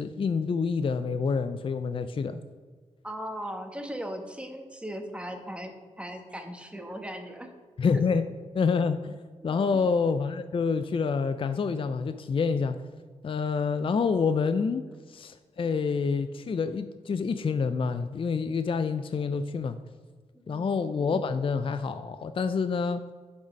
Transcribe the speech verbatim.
印度裔的美国人，所以我们才去的。哦，就是有亲戚才才才敢去，我感觉。然后反正就去了感受一下嘛，就体验一下。呃，然后我们诶去了一就是一群人嘛，因为一个家庭成员都去嘛。然后我反正还好，但是呢。